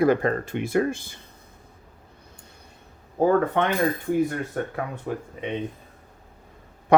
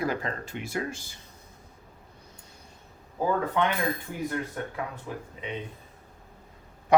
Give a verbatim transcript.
regular pair of tweezers, or the finer tweezers that comes with a